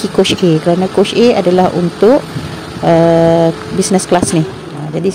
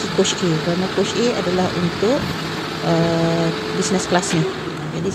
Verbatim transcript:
Coach A, kerana Coach A adalah untuk uh, business class ni.